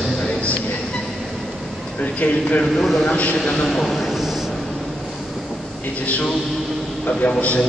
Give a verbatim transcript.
Perché il perdono nasce dall'amore. E Gesù, abbiamo sentito,